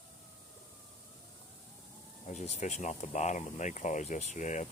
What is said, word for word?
I was just fishing off the bottom with night crawlers yesterday.